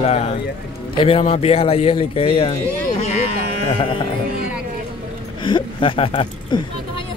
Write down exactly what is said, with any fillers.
La, eh, mira, más vieja la Yesli que ella. ¿Cuántos años